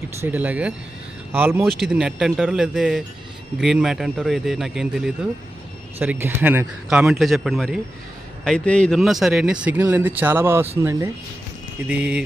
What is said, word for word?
ఇటు సైడ్ ఇలాగా ఆల్మోస్ట్ ఇది నెట్ అంటారో లేదా గ్రీన్ మ్యాట్ అంటారో ఇదే నాకేం తెలీదు, సరిగ్గా కామెంట్లో చెప్పండి మరి. అయితే ఇది ఉన్నా సరే అండి సిగ్నల్ అనేది చాలా బాగా వస్తుందండి. ఇది